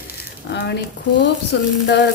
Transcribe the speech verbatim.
आणि खूप सुंदर